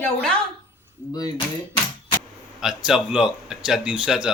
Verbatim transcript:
एवढा आजचा ब्लॉग आजच्या दिवसाचा